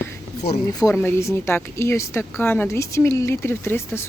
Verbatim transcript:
форми, форми різні. Так. І ось така на двісті мілілітрів триста